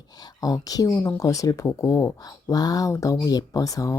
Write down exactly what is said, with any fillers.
어, 키우는 것을 보고 와우 너무 예뻐서